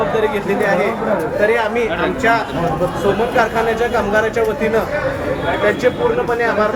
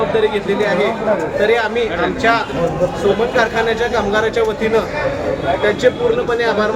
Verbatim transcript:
जबाबदारी घेतलेली आहे, तरी आम्ही आमच्या सोबत कारखान्याच्या कामगाराच्या वतीनं त्यांचे पूर्णपणे आभार